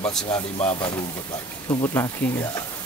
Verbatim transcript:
Empat setengah lima baru rumput lagi. Rumput lagi ya. Ya.